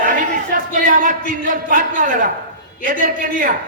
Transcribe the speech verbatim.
আমি বিশ্বাস করি আমার তিনজন পার্টনারেরা এদেরকে নিয়ে